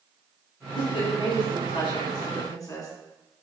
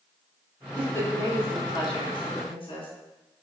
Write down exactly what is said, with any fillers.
The greatest of pleasures, it was as